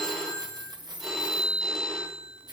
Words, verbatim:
(no speech)